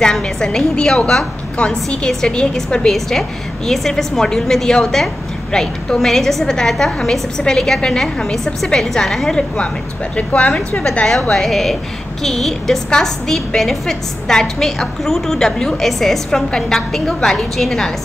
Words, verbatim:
Exam में ऐसा नहीं दिया होगा कि कौन सी केस स्टडी है, किस पर बेस्ड है, ये सिर्फ इस मॉड्यूल में दिया होता है, राइट right. तो मैंने जैसे बताया था हमें सबसे पहले क्या करना है, हमें सबसे पहले जाना है रिक्वायरमेंट्स पर। रिक्वायरमेंट्स में बताया हुआ है कि discuss the benefits that may accrue to W S S from conducting a value chain analysis.